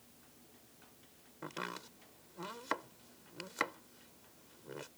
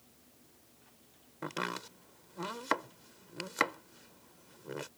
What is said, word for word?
(no speech)